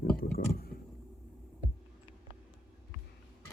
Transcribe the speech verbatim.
пока.